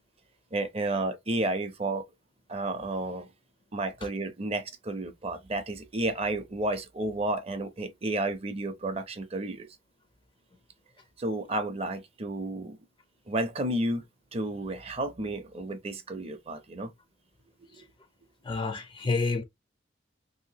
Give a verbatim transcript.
uh, uh, A I for uh, uh, my career next career path, that is A I voice over and A I video production careers. So I would like to welcome you to help me with this career path, you know. Uh, hey,